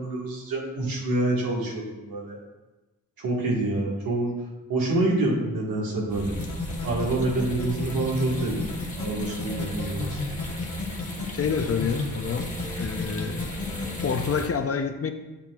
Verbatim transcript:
Böyle hızlıca uçmaya çalışıyordum böyle. Çok iyiydi ya. Çok hoşuma gidiyordu nedense böyle. Araba mekanikasını falan çok seviyordum. Araba sürmeyi inanılmaz. Şey de söyleyeyim o zaman. Eee, ortadaki adaya gitmek